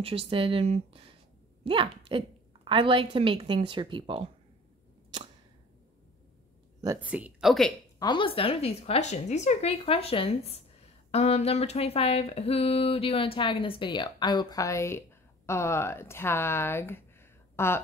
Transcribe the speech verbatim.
interested in, yeah, it, I like to make things for people. Let's see. Okay, almost done with these questions. These are great questions. Um, number twenty-five, who do you want to tag in this video? I will probably uh, tag uh,